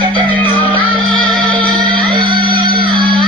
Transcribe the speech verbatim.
(no speech)